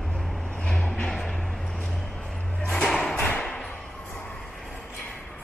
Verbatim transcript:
(no speech)